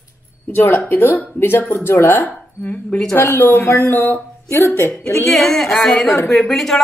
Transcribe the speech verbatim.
ಜೋಳ, ಇದು ಬಿಜಾಪುರ ಜೋಳ. ಕಲ್ಲು ಮಣ್ಣು ಇರುತ್ತೆ. ಇದಕ್ಕೆ ಬಿಳಿ ಜೋಳ